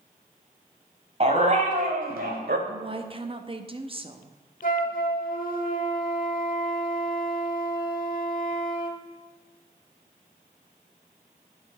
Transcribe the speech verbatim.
Why cannot they do so?